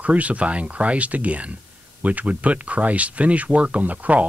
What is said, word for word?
crucifying Christ again, which would put Christ's finished work on the cross